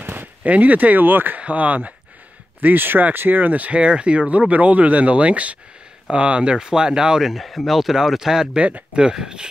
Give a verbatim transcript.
And you can take a look, um, these tracks here and this hair, they are a little bit older than the lynx. Um, they're flattened out and melted out a tad bit. The